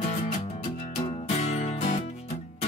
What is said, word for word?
(no speech)